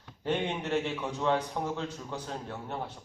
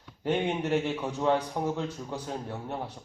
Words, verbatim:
레위인들에게 거주할 성읍을 줄 것을 명령하셨고